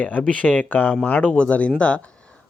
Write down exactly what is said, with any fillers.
ಅಭಿಷೇಕ ಮಾಡುವುದರಿಂದ